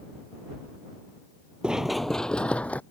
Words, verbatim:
(no speech)